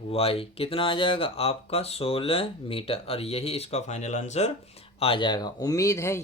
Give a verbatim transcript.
Y कितना आ जाएगा आपका सोलह मीटर, और यही इसका फाइनल आंसर आ जाएगा। उम्मीद है